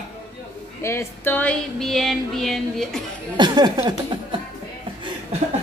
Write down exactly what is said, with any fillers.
Estoy bien, bien, bien.